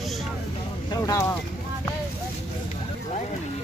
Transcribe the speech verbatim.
उठाओ